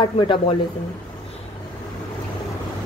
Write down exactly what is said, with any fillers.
heart metabolism.